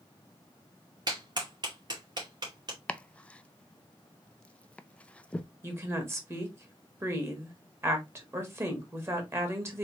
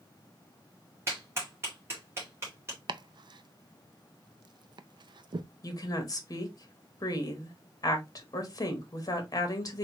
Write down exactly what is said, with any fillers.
You cannot speak, breathe, act, or think without adding to the